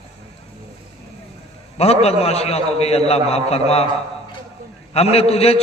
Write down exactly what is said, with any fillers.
बहुत बदमाशियां हो गई, अल्लाह माफ फरमा। हमने तुझे